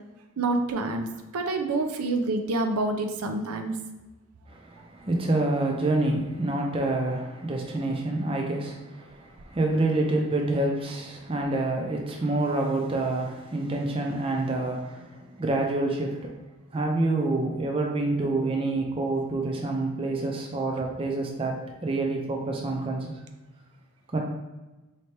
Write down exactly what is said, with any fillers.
Not plans, but I do feel guilty about it sometimes. It's a journey, not a destination, I guess. Every little bit helps, and uh, it's more about the intention and the gradual shift. Have you ever been to any eco-tourism places or uh, places that really focus on cons- con-